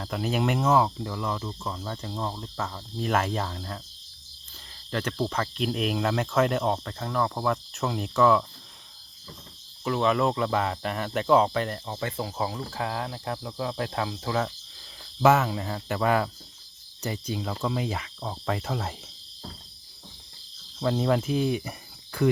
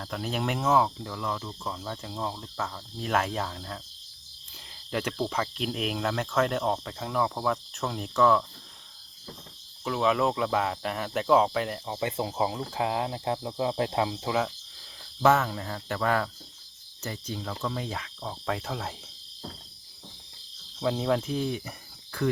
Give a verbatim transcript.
ตอนนี้ยังไม่งอกเดี๋ยวรอดูก่อนว่าจะงอกหรือเปล่ามีหลายอย่างนะฮะเดี๋ยวจะปลูกผักกินเองแล้วไม่ค่อยได้ออกไปข้างนอกเพราะว่าช่วงนี้ก็กลัวโรคระบาดนะฮะแต่ก็ออกไปแหละออกไปส่งของลูกค้านะครับแล้วก็ไปทำธุระบ้างนะฮะแต่ว่าใจจริงเราก็ไม่อยากออกไปเท่าไหร่วันนี้วันที่